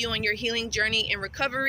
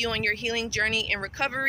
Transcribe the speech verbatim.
you on your healing journey and recovery.